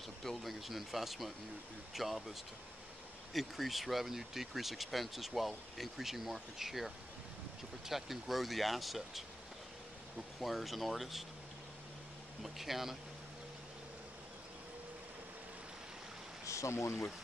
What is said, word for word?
A building is an investment, and your, your job is to increase revenue, decrease expenses while increasing market share. To protect and grow the asset requires an artist, a mechanic, someone with